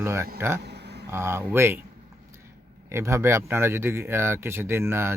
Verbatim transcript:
হলো একটা ওয়ে। এভাবে আপনারা যদি কিছুদিন